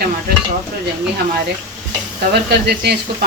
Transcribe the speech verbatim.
टमाटर सॉफ्ट हो जाएंगे हमारे, कवर कर देते हैं इसको